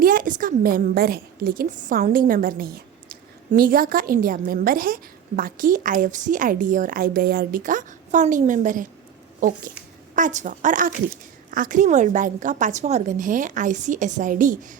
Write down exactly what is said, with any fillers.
India इसका member है लेकिन फाउंडिंग मेंबर नहीं है। मीगा का इंडिया मेंबर है, बाकी आईएफसी, आईडीए और आईबीआरडी का फाउंडिंग मेंबर है। ओके, पांचवा और आखिरी आखिरी वर्ल्ड बैंक का पांचवा ऑर्गन है आईसीएसआईडी,